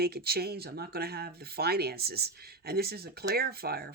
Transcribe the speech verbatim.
make a change. I'm not going to have the finances. And this is a clarifier